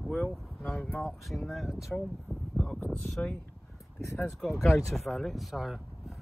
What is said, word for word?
wheel, no marks in there at all that I can see. This has got a gator valet, so